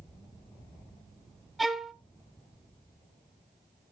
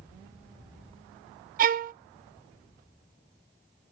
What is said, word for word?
(no speech)